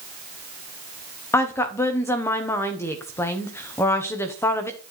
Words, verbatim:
"I've got burdens on my mind," he explained, "or I should have thought of it